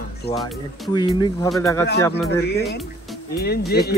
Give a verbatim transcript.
তো একটু ইউনিক ভাবে দেখাচ্ছি আপনাদেরকে।